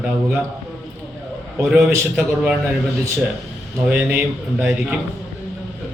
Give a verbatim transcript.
ഉണ്ടാവുക. ഓരോ വിശുദ്ധ കുർബാനയോടനുബന്ധിച്ച് നൊവേനയും ഉണ്ടായിരിക്കും.